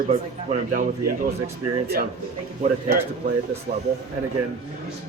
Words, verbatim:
But when I'm down with the Eagles, experience of what it takes to play at this level. And again,